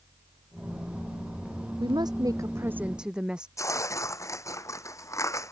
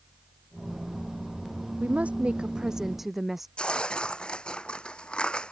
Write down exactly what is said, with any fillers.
We must make a present to the mess.